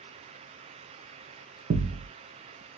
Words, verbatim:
(no speech)